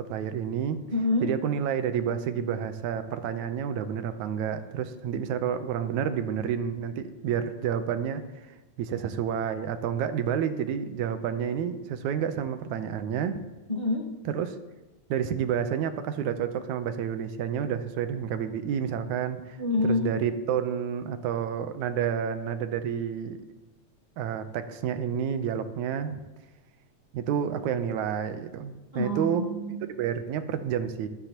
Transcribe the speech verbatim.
outlier ini. Mm-hmm. Jadi aku nilai dari bahasa segi bahasa pertanyaannya udah bener apa enggak. Terus nanti misalnya kalau kurang bener dibenerin, nanti biar jawabannya bisa sesuai atau enggak dibalik. Jadi jawabannya ini sesuai enggak sama pertanyaannya. Mm-hmm. Terus dari segi bahasanya apakah sudah cocok sama bahasa Indonesianya, udah sesuai dengan K B B I misalkan. Mm-hmm. Terus dari tone atau nada nada dari uh, teksnya ini, dialognya itu aku yang nilai gitu. Nah oh. itu itu dibayarnya per jam sih.